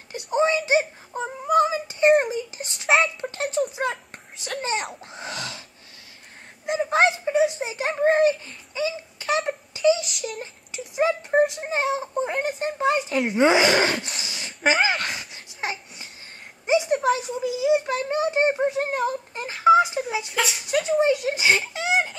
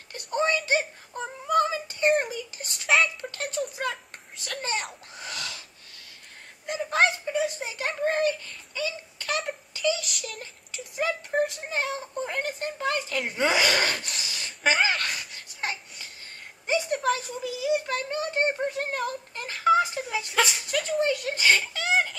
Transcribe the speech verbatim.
disorient it, or momentarily distract potential threat personnel. The device produces a temporary incapacitation to threat personnel or innocent bystanders. Sorry. This device will be used by military personnel in hostage situations and